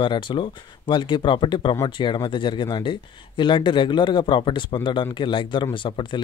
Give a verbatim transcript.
యాడ్స్లో వాళ్ళకి property promote చేయడం అయితే జరిగిందండి. ఇలాంటి రెగ్యులర్గా ప్రాపర్టీస్ పొందడానికి లైక్ ద్వారా మీ సపోర్ట్